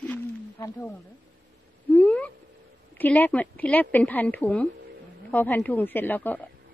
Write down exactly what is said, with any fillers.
พันถุงเลยที่แรกที่แรกเป็นพันถุงพอพันถุงเสร็จแล้วก็